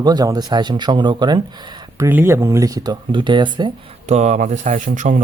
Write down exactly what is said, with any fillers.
যে আমাদের সাজেশন সংগ্রহ করেন প্রিলি এবং লিখিত দুইটাই আছে তো আমাদের সাজেশন সংগ্রহ